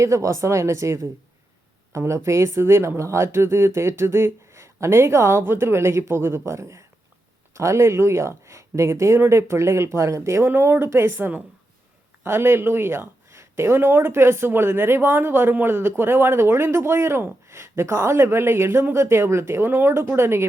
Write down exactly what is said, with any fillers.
வேத வசனம் என்ன செய்யுது? நம்மளை பேசுது, நம்மளை ஆற்றுது, தேற்றுது, அநேக ஆபத்தில் விலகி போகுது பாருங்கள். அல்லேலூயா. இன்றைக்கு தேவனுடைய பிள்ளைகள் பாருங்கள், தேவனோடு பேசணும். அல்லேலூயா. தேவனோடு பேசும்பொழுது நிறைவானது வரும்பொழுது அது குறைவானது ஒழிந்து போயிடும். இந்த கால வேலை எழுமுக தேவையில்லை. தேவனோடு கூட நீங்கள்